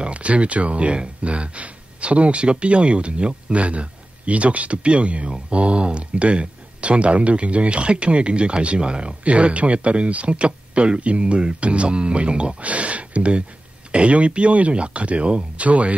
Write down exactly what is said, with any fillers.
재밌죠. 예. 네. 서동욱 씨가 B형이거든요. 네네. 이적 씨도 B형이에요. 오. 근데 전 나름대로 굉장히 혈액형에 굉장히 관심이 많아요. 예. 혈액형에 따른 성격별 인물 분석 음. 뭐 이런 거. 근데 A형이 B형이 좀 약하대요. 저 A